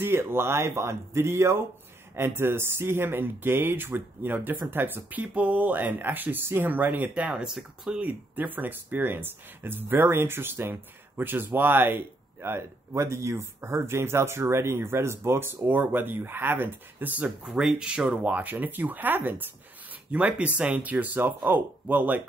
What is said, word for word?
see it live on video and to see him engage with, you know, different types of people and actually see him writing it down. It's a completely different experience. It's very interesting, which is why uh, whether you've heard James Altucher already and you've read his books or whether you haven't, this is a great show to watch. And if you haven't, you might be saying to yourself, oh, well, like,